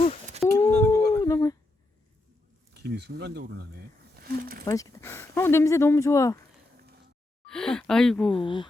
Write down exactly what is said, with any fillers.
기름 나는 거 봐라. 너무... 김이 순간적으로 나네. 맛있겠다. 어 냄새 너무 좋아. 아이고